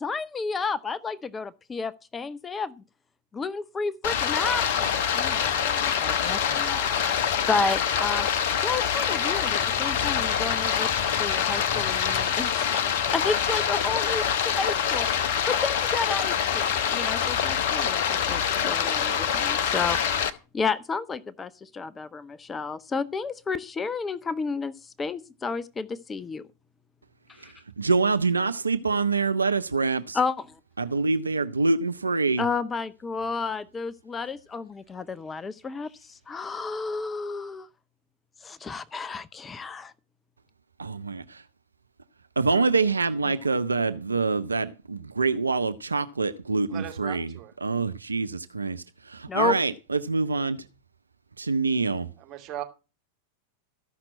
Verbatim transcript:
Sign me up. I'd like to go to P F Chang's. They have gluten-free freaking apples. But, um, yeah, it's kind of weird at the same time when you're going over to your high school reunion. And it's like a whole new high school. But then you got ice cream, you know, so it's like, so, yeah, it sounds like the bestest job ever, Michelle. So thanks for sharing and coming into space. It's always good to see you. Joelle, do not sleep on their lettuce wraps. Oh. I believe they are gluten-free. Oh, my God. Those lettuce. Oh, my God. The lettuce wraps. Stop it. I can't. Oh, my God. If only they had, like, a, the, the, that Great Wall of Chocolate gluten-free. Let us wrap to it. Oh, Jesus Christ. Nope. All right. Let's move on to Neil. Hi, Michelle.